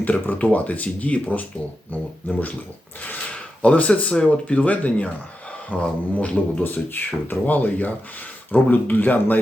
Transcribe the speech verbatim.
Інтерпретувати ці дії просто ну, неможливо. Але все це от підведення, можливо, досить тривале, я роблю для най